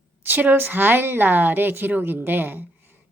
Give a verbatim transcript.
칠월 사일 날의 기록인데